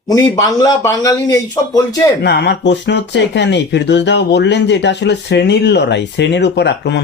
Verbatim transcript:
উনি বাংলা বাঙালি নিয়ে এইসব বলছেন না। আমার প্রশ্ন হচ্ছে এখানে ফিরদৌস দাও বললেন যে এটা আসলে শ্রেণীর লড়াই, শ্রেণীর উপর আক্রমণ